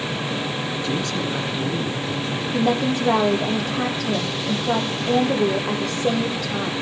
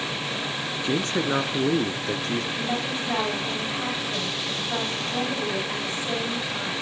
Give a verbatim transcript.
James had not believed that Jesus... Nothing's valid, and attacked him in front and the rear at the same time.